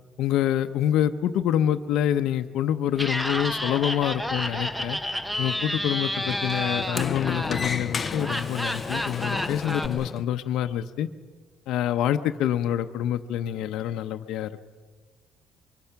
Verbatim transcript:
உங்க உங்க கூட்டு குடும்பத்துல இத நீங்க கொண்டு போறது ரொம்பவே சுலபமா இருக்கும்னு நெனைக்கிறேன். உங்க கூட்டு குடும்பத்த பத்தின அனுபவங்கள பகிர்ந்ததுக்கு ரொம்ப நன்றி. உங்களோட பேசுனது ரொம்ப சந்தோஷமா இருந்துச்சு. அ வாழ்த்துக்கள் உங்களோட குடும்பத்துல நீங்க எல்லாரும் நல்லபடியா இருக்கணும்.